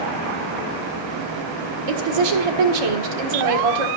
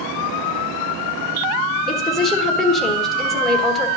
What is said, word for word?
Its position had been changed and slightly altered.